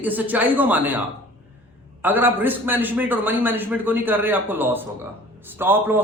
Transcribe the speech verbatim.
इस सच्चाई को माने आप। अगर आप रिस्क मैनेजमेंट और मनी मैनेजमेंट को नहीं कर रहे, आपको लॉस होगा। Stop loss